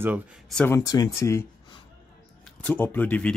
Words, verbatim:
of seven twenty to upload the video.